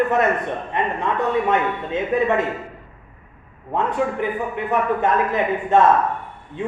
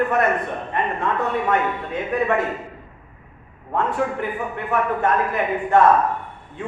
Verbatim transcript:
Difference, and not only my, but everybody, one should prefer, prefer to calculate if the